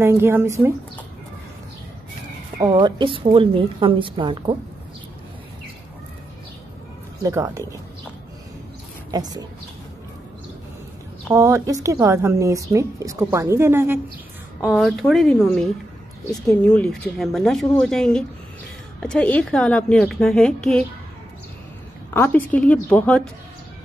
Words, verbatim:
लगाएंगे हम इसमें, और इस होल में हम इस प्लांट को लगा देंगे ऐसे। और इसके बाद हमने इसमें इसको पानी देना है, और थोड़े दिनों में इसके न्यू लीफ जो है बनना शुरू हो जाएंगे। अच्छा, एक ख्याल आपने रखना है कि आप इसके लिए बहुत